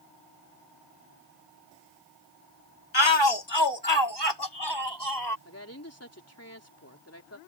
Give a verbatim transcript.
Ow! Ow! Ow! Ow! I got into such a transport that I felt